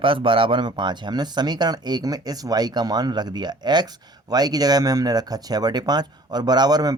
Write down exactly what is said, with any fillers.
पास बराबर में पाँच है, हमने समीकरण एक में इस y का मान रख दिया। x y की जगह में हमने रखा छः बटे पाँच और बराबर में